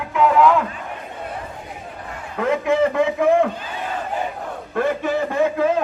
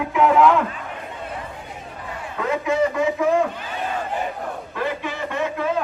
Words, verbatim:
ಬೇಕೇ ಬೇಕು ಬೇಕೇ ಬೇಕು